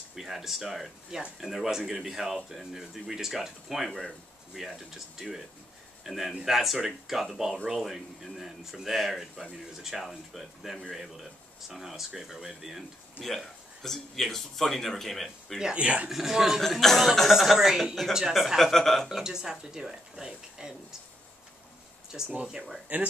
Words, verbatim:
we had to start. Yeah. And there wasn't going to be help, and it, we just got to the point where we had to just do it. And then yeah. that sort of got the ball rolling, and then from there, it, I mean, it was a challenge, but then we were able to somehow scrape our way to the end. Yeah. Cause, yeah, because funding never came in. We, yeah. yeah. Moral, moral of the story, you just have to, you just have to do it, like, and just make well, it work. And it's